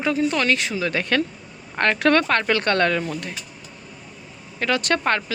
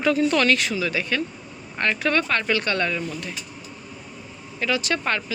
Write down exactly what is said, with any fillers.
ওটা কিন্তু অনেক সুন্দর দেখেন, আর একটা হবে পার্পেল কালারের মধ্যে, এটা হচ্ছে পার্পেল